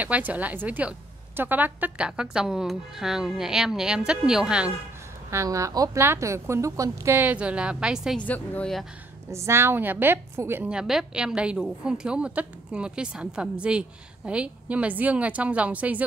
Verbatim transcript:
Quay trở lại giới thiệu cho các bác tất cả các dòng hàng nhà em. Nhà em rất nhiều hàng hàng ốp lát, rồi khuôn đúc con kê, rồi là bay xây dựng, rồi dao nhà bếp, phụ kiện nhà bếp em đầy đủ, không thiếu một tất một cái sản phẩm gì đấy. Nhưng mà riêng trong dòng xây dựng